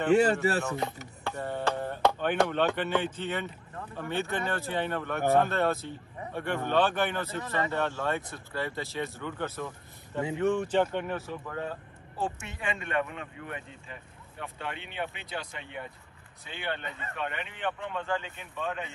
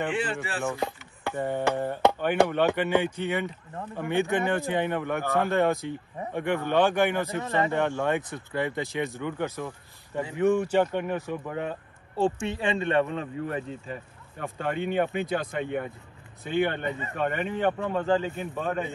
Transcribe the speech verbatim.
ये ते आईना व्लॉग करने इत्थी एंड उम्मीद करने उसी आईना व्लॉग पसंद आया सी अगर व्लॉग आईना उसी पसंद आया लाइक सब्सक्राइब ते शेयर जरूर कर सो ते व्यू चेक करने सो बड़ा ओपी एंड लेवल ना व्यू है जी इत्थे अफ्तारी नहीं अपनी चस आई है आज सही गल है जी घर भी अपना मजा लेकिन बाहर है